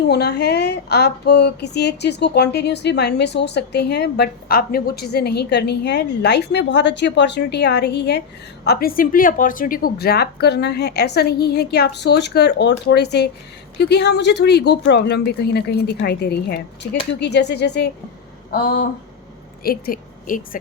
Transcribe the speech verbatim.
होना है। आप किसी एक चीज़ को कॉन्टिन्यूसली माइंड में सोच सकते हैं, बट आपने वो चीज़ें नहीं करनी है। लाइफ में बहुत अच्छी अपॉर्चुनिटी आ रही है, आपने सिंपली अपॉर्चुनिटी को ग्रैब करना है। ऐसा नहीं है कि आप सोच कर और थोड़े से, क्योंकि हाँ मुझे थोड़ी ईगो प्रॉब्लम भी कहीं ना कहीं दिखाई दे रही है, ठीक है। क्योंकि जैसे जैसे आ, एक थे एक सेकंड